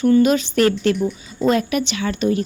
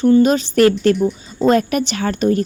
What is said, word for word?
সুন্দর শেপ দেব ও একটা ঝাড় তৈরি